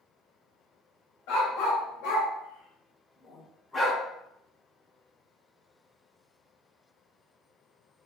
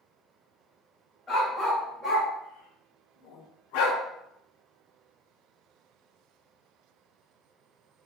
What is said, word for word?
(no speech)